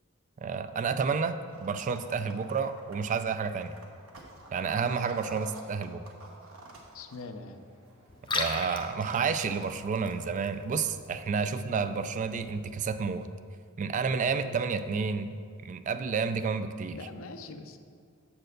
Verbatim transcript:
آه، انا اتمنى برشلونه تتاهل بكره، ومش عايز اي حاجه تانية. يعني اهم حاجه برشلونه بس تتاهل بكره. اشمعنى يعني؟ يا ما عايش لبرشلونه من زمان. بص احنا شفنا برشلونه دي انتكاسات موت، من انا من ايام ال تمانية اتنين، من قبل الايام دي كمان لا بكتير. ماشي بس.